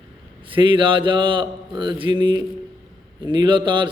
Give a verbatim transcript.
সেই রাজা যিনি নীলতার